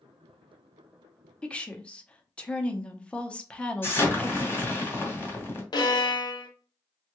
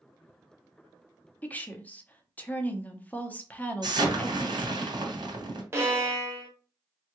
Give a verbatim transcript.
Pictures, turning on false panels of exits.